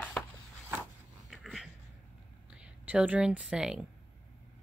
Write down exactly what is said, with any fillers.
Children sing.